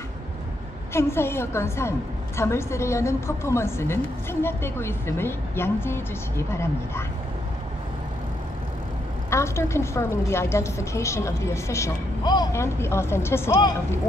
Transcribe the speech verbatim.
행사의 여건상 자물쇠를 여는 퍼포먼스는 생략되고 있음을 양지해 주시기 바랍니다. After confirming the identification of the official and the authenticity of the